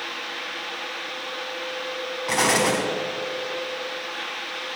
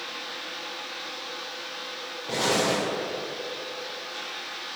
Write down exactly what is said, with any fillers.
(no speech)